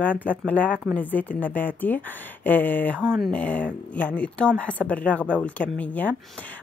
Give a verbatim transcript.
ثلاث ملاعق من الزيت النباتي. آه هون آه يعني الثوم حسب الرغبة والكمية.